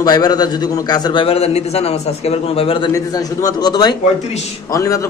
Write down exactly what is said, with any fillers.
ভাই ব্রাদার যদি কোনো কাছের ভাই ব্রাদার নিতে চান, আমার সাবস্ক্রাইবার কোনো ভাই ব্রাদার নিতে চান, শুধুমাত্র কত ভাই? পঁয়ত্রিশ, অনলি মাত্র